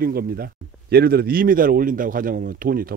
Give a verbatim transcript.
겁니다. 예를 들어 이 미터를 올린다고 가정하면 돈이 더